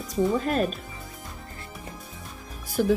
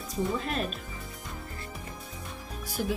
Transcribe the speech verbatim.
Let's move ahead. So